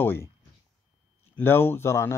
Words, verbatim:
لو زرعناه